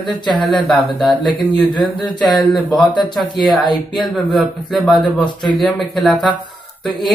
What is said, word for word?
युजवेंद्र चहल है दावेदार, लेकिन युजवेंद्र चहल ने बहुत अच्छा किया आईपीएल में भी और पिछले बार जब ऑस्ट्रेलिया में खेला था तो